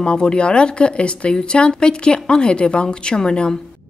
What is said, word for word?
Մամորի արարքը ըստ էության պետք է անհետևանք չմնա։